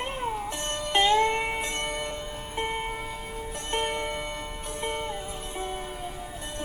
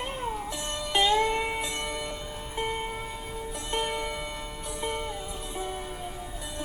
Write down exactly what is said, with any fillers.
(no speech)